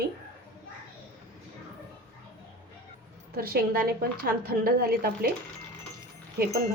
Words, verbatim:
तर शेंगदाणे पण छान थंड झालेत आपले, हे पण